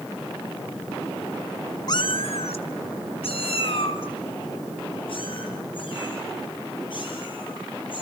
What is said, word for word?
(no speech)